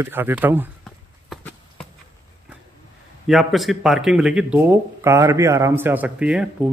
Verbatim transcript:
दिखा देता हूँ। ये आपको इसकी पार्किंग मिलेगी, दो कार भी आराम से आ सकती है। टू